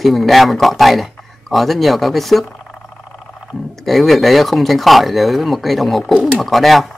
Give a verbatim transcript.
khi mình đeo mình cọ tay này có rất nhiều các vết xước. Cái việc đấy không tránh khỏi với một cái đồng hồ cũ mà có đeo.